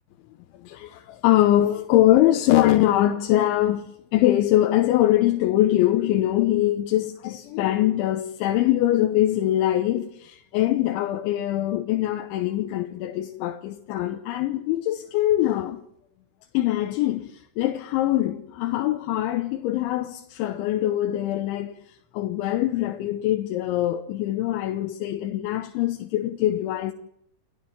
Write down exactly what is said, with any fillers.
Of course, why not? Uh, okay, so as I already told you, you know, he just spent uh, seven years of his life in uh, uh, in our enemy country, that is Pakistan, and you just can uh, imagine like how how hard he could have struggled over there, like a well reputed, uh, you know, I would say a national security advisor